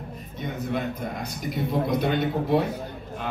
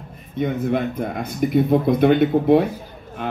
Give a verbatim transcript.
Yonzi Banta, a sticky vocal, the really cool boy.